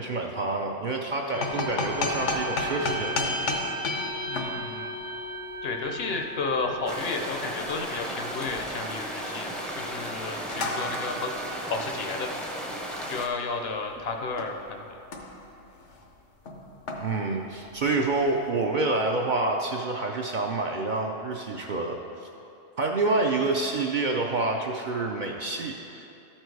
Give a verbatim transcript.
去买它了，因为它感更感觉更像是一种奢侈品。嗯，对，德系的好的越野车感觉都是比较偏贵的，相比于日系，就是比如说那个保时捷的六一一的塔克尔。嗯，所以说我未来的话，其实还是想买一辆日系车的。还另外一个系列的话，就是美系。